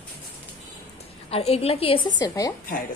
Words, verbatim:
আর এগুলা কি এসএস এর ভাইয়া? হ্যাঁ, এটা